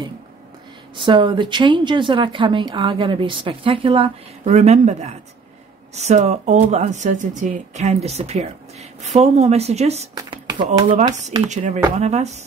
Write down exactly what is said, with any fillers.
So the changes that are coming are going to be spectacular. Remember that. So all the uncertainty can disappear. Four more messages for all of us, each and every one of us.